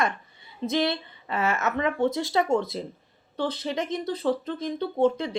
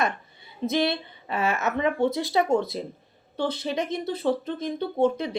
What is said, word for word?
যে আপনারা প্রচেষ্টা করছেন, তো সেটা কিন্তু শত্রু কিন্তু করতে